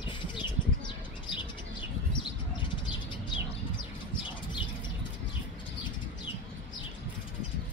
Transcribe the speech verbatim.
(no speech)